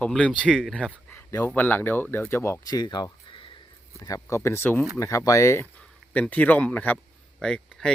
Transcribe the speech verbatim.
ผมลืมชื่อนะครับเดี๋ยววันหลังเดี๋ยวเดี๋ยวจะบอกชื่อเขานะครับก็เป็นซุ้มนะครับไว้เป็นที่ร่มนะครับไว้ให้